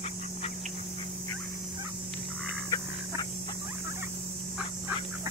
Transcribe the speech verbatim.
(no speech)